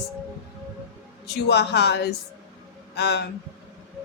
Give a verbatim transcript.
Chua has um,